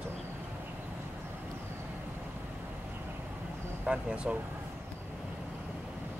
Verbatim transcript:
丹田收。